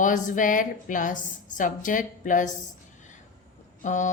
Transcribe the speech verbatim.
was were plus subject plus uh,